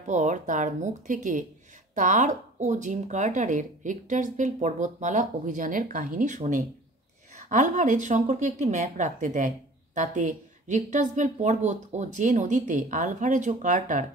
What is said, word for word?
পর তার মুখ থেকে তার ও জিম কার্টারের রিক্টার্সভেল পর্বতমালা অভিযানের কাহিনী শোনে। আলভারেজ শঙ্করকে একটি ম্যাপ রাখতে দেয়। তাতে রিক্টার্সভেল পর্বত ও যে নদীতে আলভারেজ ও কার্টার